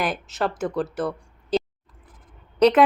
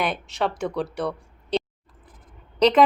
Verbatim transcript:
শব্দ করত।